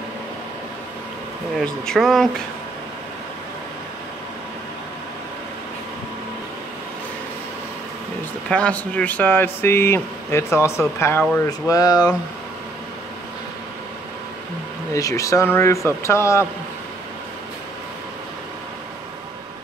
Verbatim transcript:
There's the trunk. Here's the passenger side seat. It's also power as well. There's your sunroof up top.